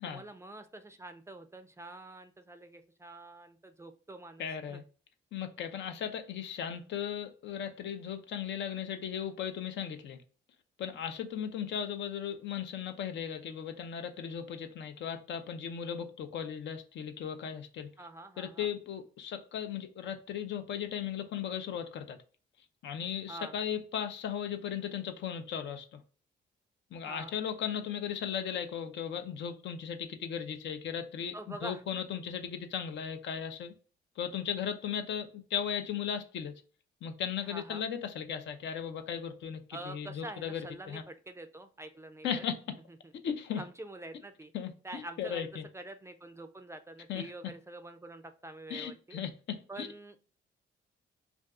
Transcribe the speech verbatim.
मग हां. मला मस्त असं शांत होतं आणि शांत झालं की असं शांत झोपतो माणूस. खरं आहे. मग काय, पण असं आता ही शांत अ, रात्री झोप चांगली लागण्यासाठी हे उपाय तुम्ही सांगितले. पण असं तुम्ही तुमच्या आजूबाजूला माणसांना पाहिलंय का, की बाबा त्यांना रात्री झोपच येत नाही किंवा आत्ता आपण जी मुलं बघतो कॉलेजला असतील किंवा काय असतील, हां, हां, तर हां, ते हां. प सकाळ म्हणजे रात्री झोपायच्या टायमिंगला फोन बघायला सुरुवात करतात आणि हां. सकाळी पाच सहा वाजेपर्यंत त्यांचा फोनच चालू असतो. मग हां. अशा लोकांना तुम्ही कधी सल्ला दिलाय का हो, की बाबा झोप तुमच्यासाठी किती गरजेची आहे, की रात्री अहो बघा झोप होणं तुमच्यासाठी किती चांगलं आहे, काय असं? किंवा तुमच्या घरात तुम्ही आता त्या वयाची मुलं असतीलच. मग त्यांना कधी हां, हां. सल्ला देत असाल की असा, की "अरे बाबा काय करतोय नक्की तू? अ, ही कसं आहे झोप सुद्धा ना, सल्ला गरजेची मी आहे." फटके देतो, ऐकलं नाही तर. हां. आमची मुलं आहेत ना ती. त्या आमच्या खरं आहे घरात की. तसं करत नाही, कोण झोपून जातात. टीव्ही वगैरे सगळं बंद करून टाकतो आम्ही वेळेवरती. पण